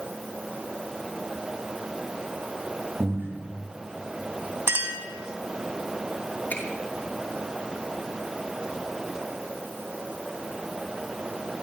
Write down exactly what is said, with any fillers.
(no speech)